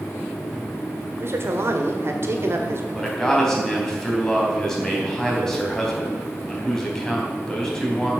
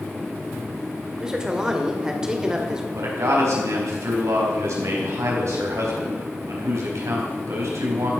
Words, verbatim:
Mister Trelawney had taken up his... But a goddess nymph through love has made Hylas her husband, on whose account those two want